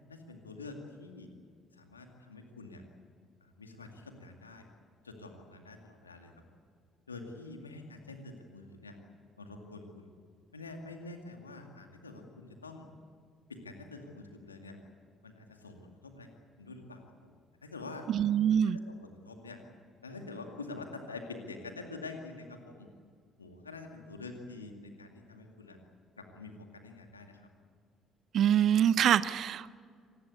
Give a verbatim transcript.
น่าจะเป็นตัวเลือกที่สามารถทำให้คุณเนี่ยมีสมาธิกับงานได้จดจ่อกับงานได้ได้เลยโดยที่ไม่ให้การแจ้งเตือนจากมือถือเนี่ยมันรบกวนคุณไม่แน่ไม่แน่ใจว่าถ้าเกิดว่าคุณจะต้องปิดการแจ้งเตือนจากมือถือเลยเนี่ยมันอาจจะส่งผลกระทบในรุ่นเปล่าถ้าเกิดว่าอืมส่งผลกระทบเนี่ยแล้วถ้าเกิดว่าคุณสามารถตัดใจปิดการแจ้งเตือนได้จริงๆครับผมโอ้ก็น่าจะเป็นตัวเลือกที่ดีในการที่ทำให้คุณกลับมามีโฟกัสในงานได้นะครับอืมค่ะ